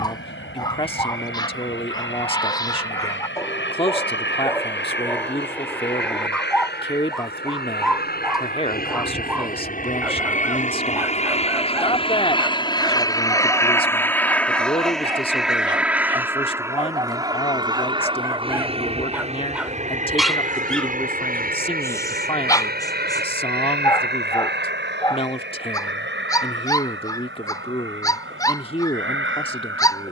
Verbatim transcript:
impressed him momentarily and lost definition again. Close to the platform swayed a beautiful, fair woman, carried by three men, her hair across her face and brandishing a green staff. "Stop that!" shouted one of the policemen, but the order was disobeyed, and first one and then all the white-skinned men who were working there had taken up the beating refrain, singing it defiantly, the song of the revolt, knell of tanning, and here the reek of a brewery, and here unprecedentedly